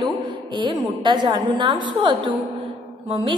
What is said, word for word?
એ મોટા ઝાડનું નામ શું હતું? મમ્મી